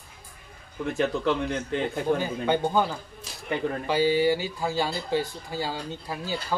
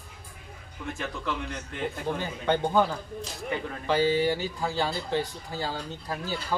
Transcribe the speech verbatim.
ผมเป็นเจ้าตัวก็มีเรียนไปไทยคนไปบ่ฮอดนะไปอันนี้ทางยางนี่ไปทางยางแล้วมีทางเงียบเข้า